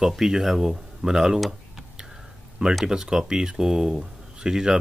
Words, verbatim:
Copy जो है वो बना लूँगा। मल्टीपल्स कॉपी इसको सीधी तरह